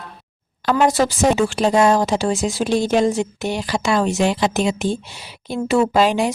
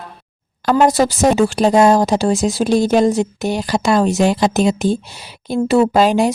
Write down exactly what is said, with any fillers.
আমাৰ চবচে দুখ লগা কথাটো হৈছে চুলিকেইডাল যেতিয়া কাটা হৈ যায় কাটি কাটি কিন্তু উপায় নাই